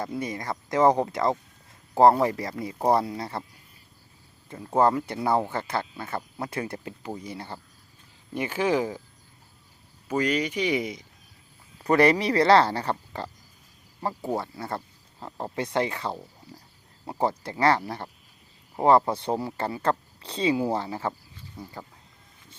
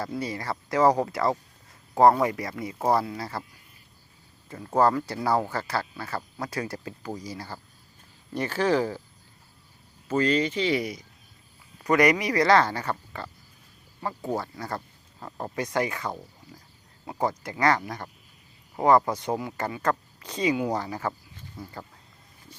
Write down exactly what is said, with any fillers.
แบบนี้นะครับแต่ว่าผมจะเอากองไว้แบบนี้ก่อนนะครับจนกว่ามันจะเน่าคักๆนะครับมันถึงจะเป็นปุ๋ยนะครับนี่คือปุ๋ยที่ผู้ใดมีเวลานะครับก็มะกรูดนะครับเอาไปใส่เข่ามะกรูดจะงามนะครับเพราะว่าผสมกันกับขี้งัวนะครับครับ